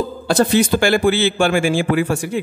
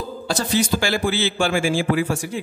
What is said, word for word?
अच्छा फीस तो पहले पूरी एक बार में देनी है, पूरी फर्स्ट ईयर की